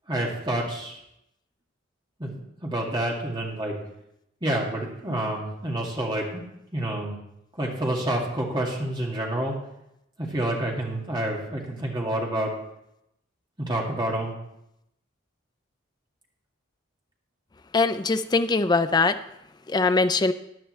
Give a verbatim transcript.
I have thoughts about that, and then like, yeah, but um, and also like, you know, like philosophical questions in general. I feel like I can I have, I can think a lot about and talk about them. And just thinking about that, I mentioned